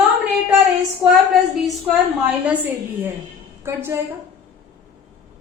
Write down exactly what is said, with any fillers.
Denominator A square plus B square minus A B है, cut जाएगा।